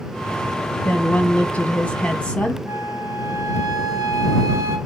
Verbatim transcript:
Then one lifted his head, son.